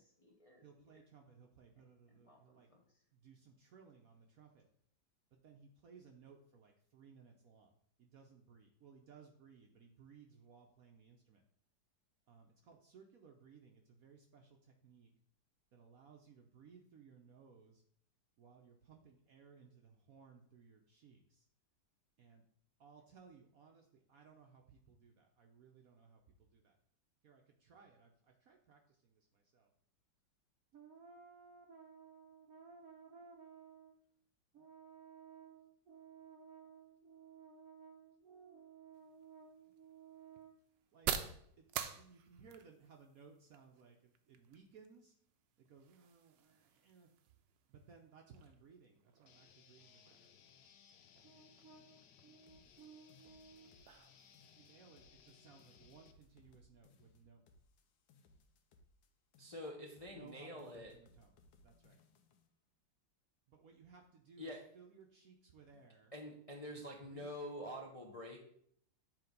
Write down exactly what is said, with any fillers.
He did. He'll play trumpet, he'll play, and, and he'll like folks. do some trilling on the trumpet. But then he plays a note for like three minutes long. He doesn't breathe. Well, he does breathe, but he breathes while playing the instrument. Um, it's called circular breathing. It's a very special technique that allows you to breathe through your nose while you're pumping air into the horn through your cheeks. And I'll tell you, honestly, I don't know how people do that. I really don't know how people do that. Here, I could try it. I've, I've tried practicing this myself. Like, it's, you can hear the, how the note sounds like. It, it weakens. It goes, but then that's when I'm breathing. That's when I'm actually breathing in my head. You nail it. It just sounds like one continuous note with no. So if they no nail it, that's right. But what you have to do yeah. is fill your cheeks with air. And and there's like no audible break.